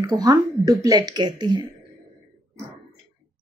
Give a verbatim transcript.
इनको हम डुप्लेट कहते हैं।